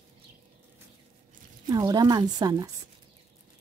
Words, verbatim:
Ahora manzanas.